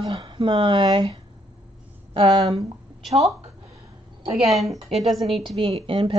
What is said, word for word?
my um, chalk. Again, it doesn't need to be in